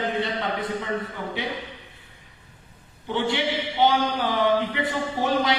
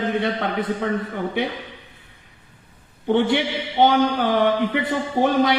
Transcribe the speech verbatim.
त्याच्यात पार्टिसिपंट होते. Project on effects of coal mine